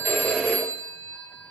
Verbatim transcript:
(no speech)